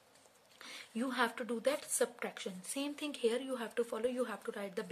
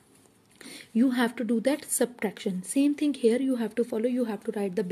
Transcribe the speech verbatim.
you have to do that subtraction. Same thing here, you have to follow, you have to write the